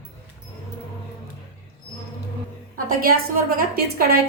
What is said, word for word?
आता गॅसवर बघा तीच कढाई